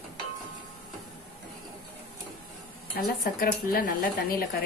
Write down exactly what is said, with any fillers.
நல்லா சக்கரை ஃபுல்லா நல்லா தண்ணியில கரை